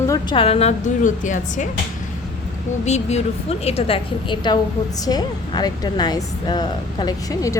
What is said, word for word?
সুন্দর চারানার দুই রতি আছে, খুবই বিউটিফুল। এটা দেখেন, এটাও হচ্ছে আরেকটা নাইস কালেকশন। এটা